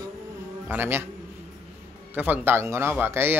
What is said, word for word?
anh em nha. Cái phân tầng của nó và cái